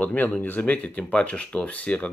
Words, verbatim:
подмену не заметить, тем паче, что все как